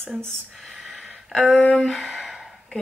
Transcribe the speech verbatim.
Since um, okay,